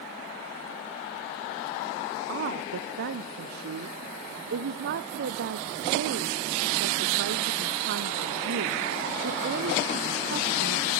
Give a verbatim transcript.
Ah, but thanks, said she. It is not so bad to say that the right to be kind of you, but only to trust me